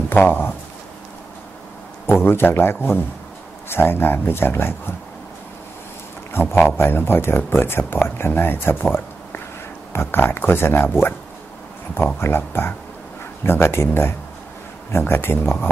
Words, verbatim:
พ่อโอ้รู้จักหลายคนสายงานรู้จักหลายคนหลวงพ่อไปหลวงพ่อจะเปิดสปอร์ตแล้วได้สปอร์ตประกาศโฆษณาบวชหลวงพ่อก็รับปากเรื่องกฐินด้วยเรื่องกฐินบอกเอา